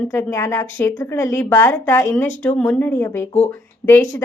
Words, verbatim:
ತಂತ್ರಜ್ಞಾನ ಕ್ಷೇತ್ರಗಳಲ್ಲಿ ಭಾರತ ಇನ್ನಷ್ಟು ಮುನ್ನಡೆಯಬೇಕು. ದೇಶದ